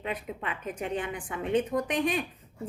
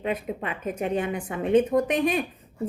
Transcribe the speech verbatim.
पृष्ठ पाठ्यचर्या में सम्मिलित होते हैं।